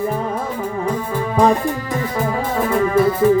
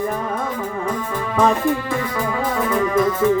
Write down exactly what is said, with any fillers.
Hati Krishna